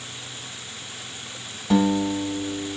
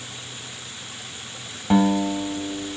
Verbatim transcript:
(no speech)